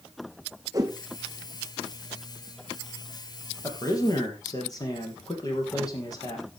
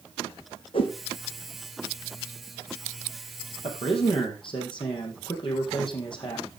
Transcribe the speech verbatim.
A prisoner, said Sam, quickly replacing his hat.